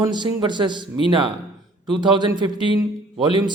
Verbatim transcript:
Mohan Singh versus Meena two thousand fifteen Volume